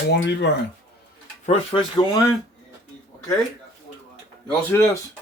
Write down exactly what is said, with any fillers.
I want to be burned. First press go in. Okay? Y'all see this?